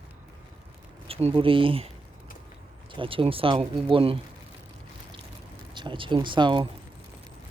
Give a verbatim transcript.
ชลบุรีฉะเชิงเทราอุบลฉะเชิงเทรา